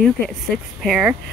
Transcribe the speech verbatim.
You get six pair.